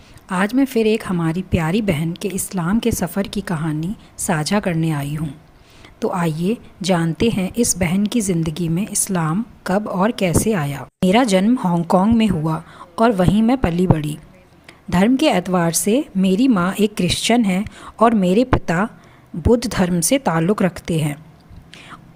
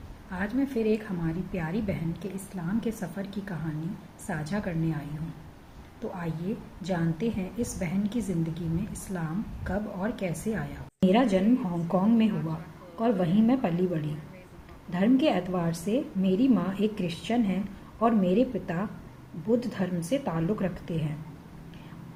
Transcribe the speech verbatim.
आज मैं फिर एक हमारी प्यारी बहन के इस्लाम के सफ़र की कहानी साझा करने आई हूँ। तो आइए जानते हैं इस बहन की ज़िंदगी में इस्लाम कब और कैसे आया। मेरा जन्म हांगकांग में हुआ और वहीं मैं पली बड़ी। धर्म के एतबार से मेरी माँ एक क्रिश्चियन है और मेरे पिता बुद्ध धर्म से ताल्लुक़ रखते हैं।